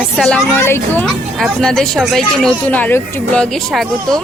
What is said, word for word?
আসসালামু আলাইকুম, আপনাদের সবাইকে নতুন আরো একটি ব্লগে স্বাগতম।